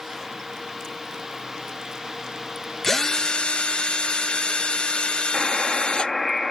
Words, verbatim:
(no speech)